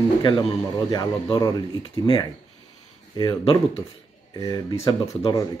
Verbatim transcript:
نتكلم المرة دي على الضرر الاجتماعي. ضرب الطفل بيسبب في ضرر